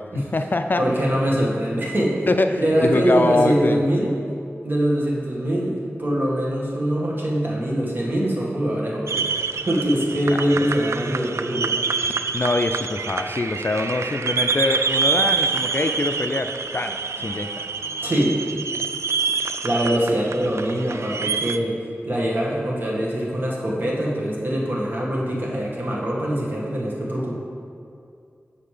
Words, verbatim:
Porque no me sorprende. De verdad que Dijo, de doscientos cabal, mil, de los doscientos mil, por lo menos unos ochenta mil o cien mil son jugadores jóvenes. Porque es que es impresionante lo que juega. No, y es súper fácil, o sea, uno simplemente, uno da y como que, hey, quiero pelear, tal, se inyecta. Sí, la velocidad de lo mismo, aparte que la vieja, como que al decir con una escopeta, entonces te le pones agua y pica, ya quema ropa, ni siquiera te tenés que preocupar.